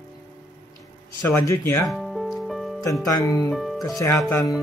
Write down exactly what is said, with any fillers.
Selanjutnya, tentang kesehatan